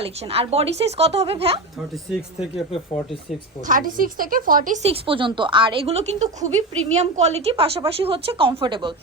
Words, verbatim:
Collection. আর body size কত হবে ভাইয়া? ছত্রিশ থেকে চুয়াল্লিশ ছত্রিশ থেকে চুয়াল্লিশ পর্যন্ত। আর এগুলো কিন্তু খুবই প্রিমিয়াম কোয়ালিটি, পাশাপাশি হচ্ছে কমফোর্টেবল।